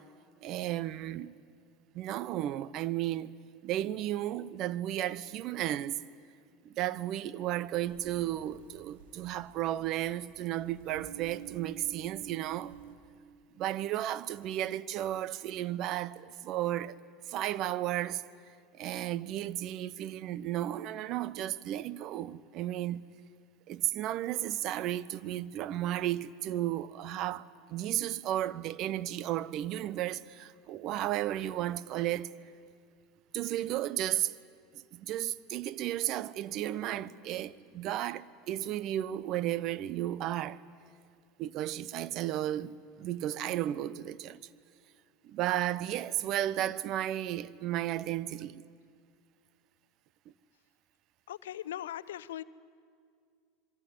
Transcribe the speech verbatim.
Um, no, I mean, they knew that we are humans, that we were going to, to, to have problems, to not be perfect, to make sins, you know. But you don't have to be at the church feeling bad for five hours, uh, guilty, feeling no, no, no, no. Just let it go. I mean, it's not necessary to be dramatic to have Jesus or the energy or the universe, however you want to call it, to feel good. Just just take it to yourself, into your mind. Eh, God is with you wherever you are, because she fights alone because I don't go to the church. But yes, well, that's my my identity. Okay, no, I definitely